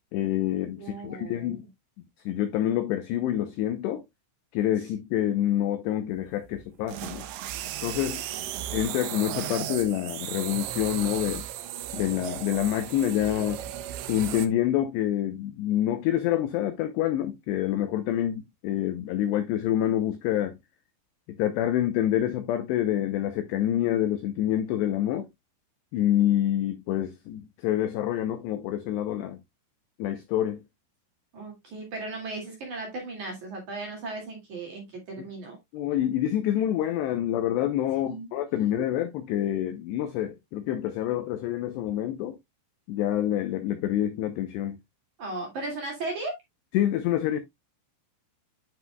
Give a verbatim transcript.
Eh, si Ya, yo ya. también, si yo también lo percibo y lo siento, quiere decir que no tengo que dejar que eso pase, ¿no? Entonces, entra como esa parte de la revolución, ¿no? De, de la, de la máquina ya entendiendo que no quiere ser abusada tal cual, ¿no? Que a lo mejor también, eh, al igual que el ser humano busca eh, tratar de entender esa parte de, de la cercanía, de los sentimientos del amor, y pues se desarrolla, ¿no? Como por ese lado la, la historia. Ok, pero no me dices que no la terminaste, o sea, todavía no sabes en qué, en qué terminó. Oye, y dicen que es muy buena, la verdad no, Sí. no la terminé de ver porque, no sé, creo que empecé a ver otra serie en ese momento, ya le, le, le perdí la atención. Oh, ¿pero es una serie? Sí, es una serie.